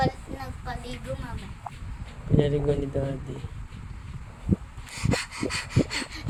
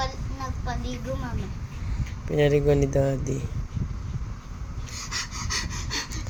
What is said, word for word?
Nagpaligo, mama. Pinaligo ni Daddy.